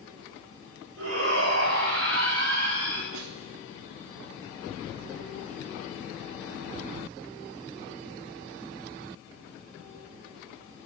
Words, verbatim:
(no speech)